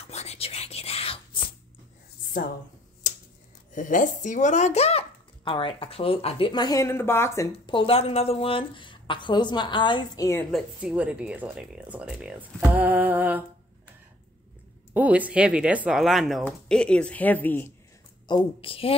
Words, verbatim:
I want to drag it out. So let's see what I got. All right, I closed, I dipped my hand in the box and pulled out another one. I closed my eyes and let's see what it is, what it is, what it is. Uh, oh, it's heavy. That's all I know. It is heavy. Okay.